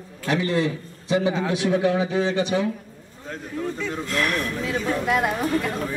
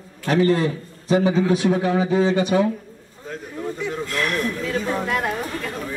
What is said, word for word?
हामीले जन्मदिनको शुभकामना दिएका छौं।